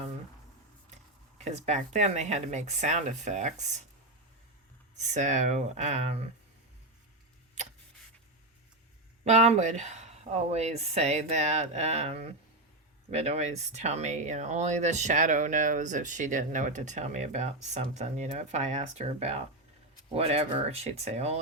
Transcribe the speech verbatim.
because um, back then they had to make sound effects. So, um, Mom would always say that, um, would always tell me, you know, only the shadow knows if she didn't know what to tell me about something. You know, if I asked her about whatever, she'd say, only